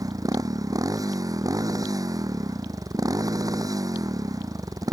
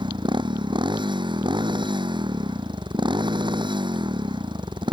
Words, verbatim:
(no speech)